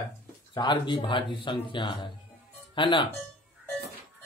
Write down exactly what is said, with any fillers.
चार विभाज्य संख्या है है ना।